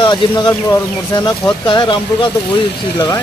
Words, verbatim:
अजीम नगर और मुरसैना खोद का है, रामपुर का तो वही चीज़ लगाएं।